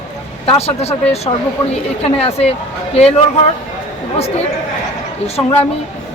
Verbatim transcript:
তার সাথে সাথে সর্বোপরি এখানে আছে পিএলওর ঘর উপস্থিত, এই সংগ্রামী